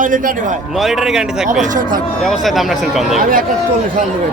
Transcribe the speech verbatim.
নয় লিটারের গ্যারান্টি থাকবে। অবশ্যই থাকবে। ব্যবস্থায় দাম রাখছেন কম? আমি একটা চল্লিশ হাজার